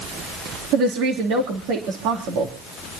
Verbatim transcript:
For this reason, no complaint was possible.